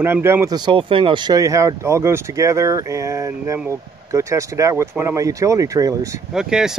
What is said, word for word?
When I'm done with this whole thing, I'll show you how it all goes together, and then we'll go test it out with one of my utility trailers. Okay, so